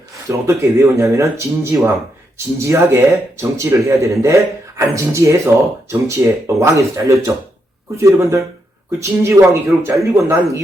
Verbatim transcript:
저는 어떻게 외웠냐면은 진지왕, 진지하게 정치를 해야 되는데 안 진지해서 정치의 왕에서 잘렸죠. 그렇죠 여러분들? 그 진지왕이 결국 잘리고 난